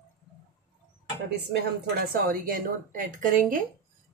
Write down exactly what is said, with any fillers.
अब इसमें हम थोड़ा सा ऑरिगेनो ऐड करेंगे